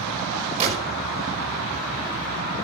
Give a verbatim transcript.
(no speech)